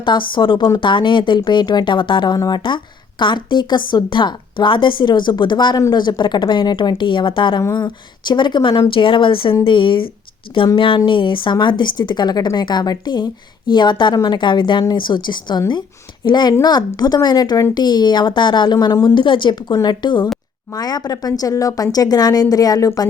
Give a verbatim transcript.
స్వరూపం తానే తెలిపేటువంటి అవతారం అనమాట. కార్తీక శుద్ధ ద్వాదశి రోజు బుధవారం రోజు ప్రకటమైనటువంటి అవతారము. చివరికి మనం చేరవలసింది గమ్యాన్ని సమాధి స్థితి కలగడమే కాబట్టి ఈ అవతారం మనకు ఆ విధాన్ని సూచిస్తోంది. ఇలా ఎన్నో అద్భుతమైనటువంటి అవతారాలు మనం ముందుగా చెప్పుకున్నట్టు మాయా ప్రపంచంలో పంచ జ్ఞానేంద్రియాలు పంచ